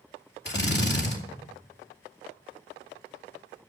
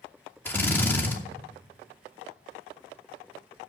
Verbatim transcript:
(no speech)